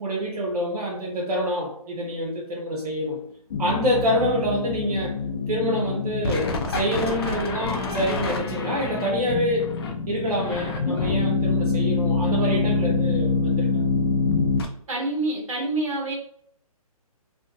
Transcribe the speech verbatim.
உங்களுடைய வீட்டில் உள்ளவங்க அந்த இந்த தருணம் இதை நீ வந்து திருமணம் செய்யணும், அந்த தருணங்களை வந்து நீங்கள் திருமணம் வந்து செய்யணும்னா சரி நினைச்சிங்களா, இல்லை தனியாகவே இருக்கலாமே நம்ம ஏன் திருமணம் செய்யணும் அந்த மாதிரி எண்ணங்கள் வந்து வந்திருக்காங்க? தனிமை தனிமையாகவே